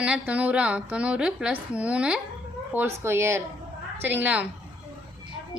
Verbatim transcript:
என்ன தொண்ணூறா தொண்ணூறு ப்ளஸ் மூணு ஹோல் ஸ்கொயர் சரிங்களா.